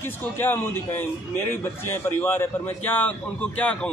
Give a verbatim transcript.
किसको क्या मुंह दिखाएं, मेरे भी बच्चे हैं, परिवार है, पर मैं क्या उनको क्या कहूँ।